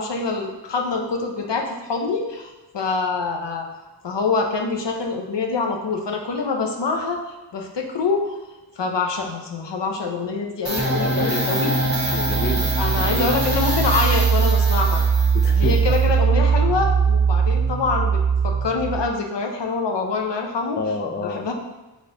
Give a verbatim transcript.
شايله حاضنه الكتب بتاعتي في حضني، ف فهو كان بيشغل الاغنيه دي على طول، فانا كل ما بسمعها بفتكره فبعشقها بصراحه، بعشق الاغنيه دي قوي قوي قوي قوي. انا عايزه اقول لك ان ممكن اعيط وانا بسمعها، هي كده كده اغنيه حلوه، وبعدين طبعا بتفكرني بقى بذكريات حلوه مع بابايا الله يرحمه، بحبها